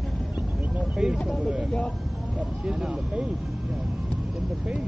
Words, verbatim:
There's no face over there. Got shit in the face. In the face.